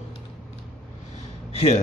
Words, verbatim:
Yeah.